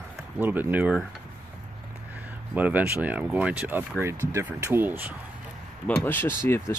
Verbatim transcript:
a little bit newer, but eventually I'm going to upgrade to different tools. But let's just see if this